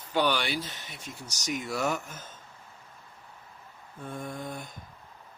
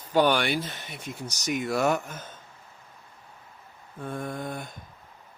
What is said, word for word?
fine, if you can see that. Uh,